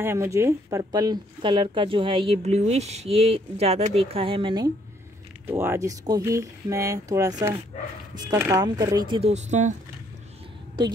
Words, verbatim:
है मुझे purple colour का जो है ये ब्लूइश, ये ज़्यादा देखा है मैंने, तो आज इसको ही मैं थोड़ा सा इसका काम कर रही थी दोस्तों।